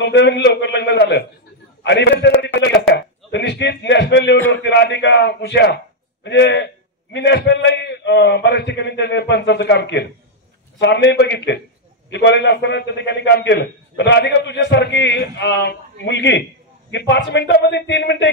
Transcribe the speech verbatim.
लवकर लग्न झालं आणि तर निश्चित नॅशनल लेवलवरती राधिका उषा म्हणजे मी नॅशनललाही बऱ्याच ठिकाणी त्याने पंचाचं काम केलं, सामने बघितले, मी कॉलेजला असताना त्या ठिकाणी काम केलं. तर राधिका तुझ्यासारखी मुलगी की पाच मिनिटांमध्ये तीन मिनिटं